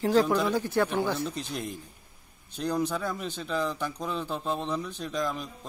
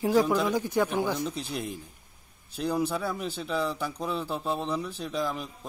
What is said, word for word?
কিন্তু এপର୍ଯ୍যন্ত কিছু আপনার কিছু ହେଇନି সেই অনুসারে আমি সেটা তাଙ୍କର তত্ত্বাবধাନରେ সেটা আমি